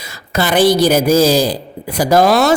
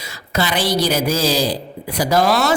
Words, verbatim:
கரைகிறது. சதா